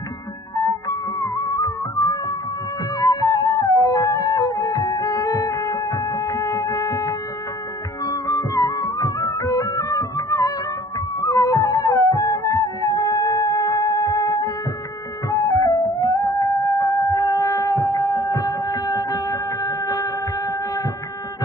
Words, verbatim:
(no speech)